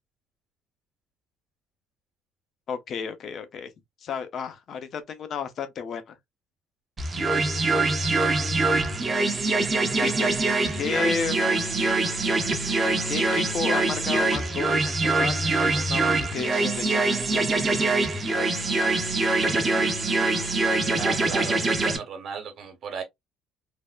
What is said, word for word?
Ok, ok, ok. Sabe- ah, ahorita tengo una bastante buena. ¿Qué, qué equipo ha marcado más goles en toda su historia con una franquicia de fútbol? Cristiano Ronaldo, como por ahí.